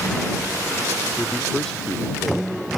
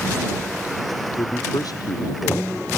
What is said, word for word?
will be persecuted.